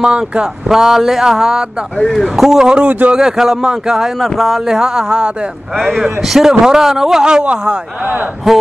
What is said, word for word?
maanka raalli ahaada kuwa horu jooga kala maanka hayna raalli ha ahaadeen shirib horaana waxa uu ahaay